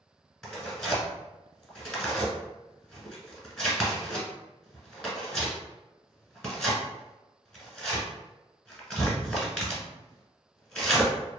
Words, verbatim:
(no speech)